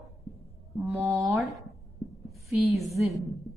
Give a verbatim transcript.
morphism.